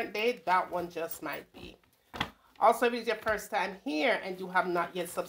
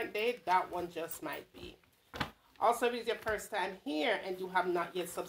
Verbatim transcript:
day, that one just might be. Also, if it's your first time here and you have not yet subscribed,